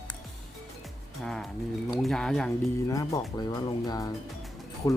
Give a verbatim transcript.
อ่านี่ลงยาอย่างดีนะบอกเลยว่าลงยา